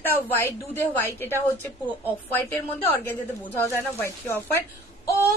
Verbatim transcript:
এটা হোয়াইট, দুধে হোয়াইট, এটা হচ্ছে পুরো অফ হোয়াইট এর মধ্যে, অর্গানজাতে বোঝাও যায় না হোয়াইট কি অফ হোয়াইট। ও